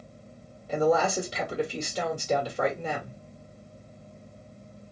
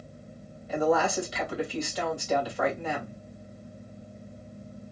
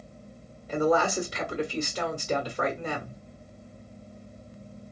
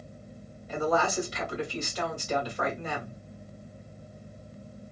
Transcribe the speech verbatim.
And the lasses peppered a few stones down to frighten them.